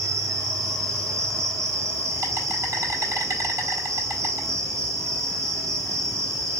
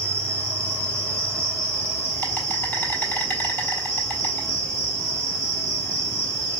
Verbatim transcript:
(no speech)